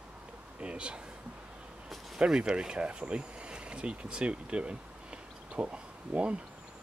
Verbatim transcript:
is very very carefully, so you can see what you're doing, put one